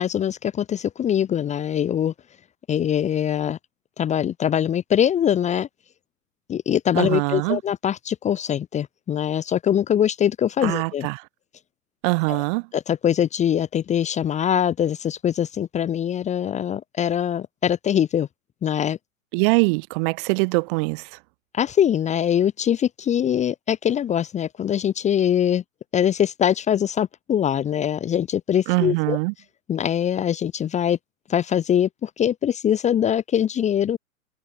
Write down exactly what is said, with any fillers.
Mais ou menos o que aconteceu comigo, né, eu, eh, trabalho trabalho numa empresa, né, e e trabalho numa empresa Aham. na parte de call center, né, só que eu nunca gostei do que eu fazia. Ah, tá. Aham. Essa coisa de atender chamadas, essas coisas assim, pra mim era era era terrível, né. E aí, como é que você lidou com isso? Assim, né, eu tive que é aquele negócio, né, quando a gente a necessidade faz o sapo pular, né, a gente precisa, Uhum. né, a gente vai vai fazer porque precisa daquele dinheiro